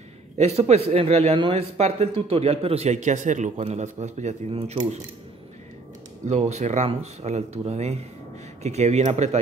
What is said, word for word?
Esto pues en realidad no es parte del tutorial, pero sí hay que hacerlo cuando las cosas pues ya tienen mucho uso. Lo cerramos a la altura de que quede bien apretado.